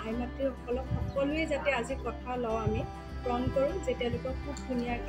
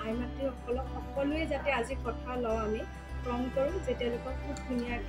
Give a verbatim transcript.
মাই মাতৃসকলক সকলোৱে যাতে আজি কথা লওঁ আমি প্ৰণ কৰোঁ যে তেওঁলোকক খুব ধুনীয়াকৈ